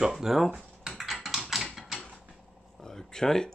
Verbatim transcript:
shot now. Okay,